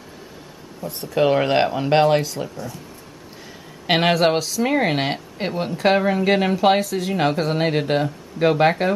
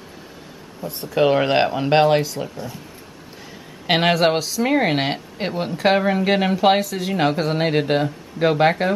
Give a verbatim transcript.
What's the color of that one? Ballet Slipper. And as I was smearing it, it wasn't covering good in places, you know, because I needed to go back over.